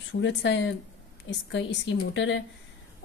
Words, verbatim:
खूबसूरत सा इसका इसकी मोटर है